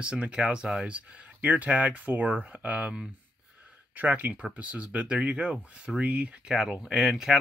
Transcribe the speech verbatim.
in the cow's eyes. Ear tagged for um, tracking purposes, but there you go. Three cattle. And cattle